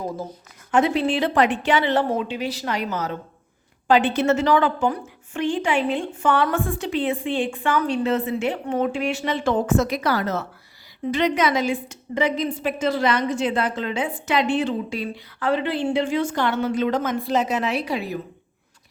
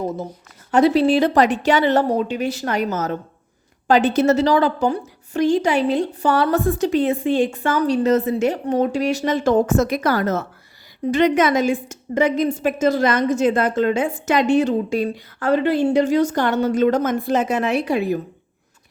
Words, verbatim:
തോന്നും. അത് പിന്നീട് പഠിക്കാനുള്ള മോട്ടിവേഷനായി മാറും. പഠിക്കുന്നതിനോടൊപ്പം ഫ്രീ ടൈമിൽ pharmacist P S C exam വിന്നേഴ്സിൻ്റെ motivational talks ഒക്കെ കാണുക. Drug analyst, drug inspector rank ജേതാക്കളുടെ study routine, അവരുടെ ഇൻ്റർവ്യൂസ് കാണുന്നതിലൂടെ മനസ്സിലാക്കാനായി കഴിയും.